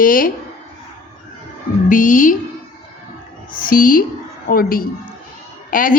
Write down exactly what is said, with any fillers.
ए, B, सी और D. As